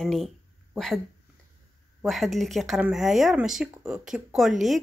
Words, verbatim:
يعني واحد واحد اللي كيقرا معايا راه ماشي كيقول لي